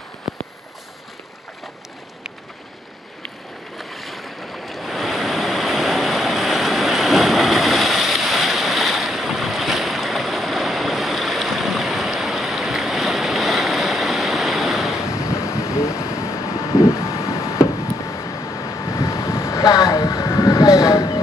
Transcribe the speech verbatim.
Five, four,